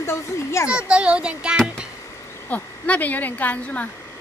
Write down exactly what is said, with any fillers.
都是一样的。这都有点干。哦，那边有点干是吗？